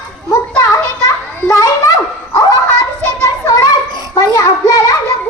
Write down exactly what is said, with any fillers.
मुक्त आहे का? नाही ना. अहो हा विषय तर सोडा. पण आपल्याला या